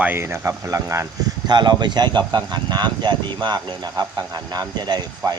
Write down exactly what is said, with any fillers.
ไฟนะครับพลังงานถ้าเราไปใช้กับกังหันน้ำจะดีมากเลยนะครับกังหันน้ำจะได้ไฟ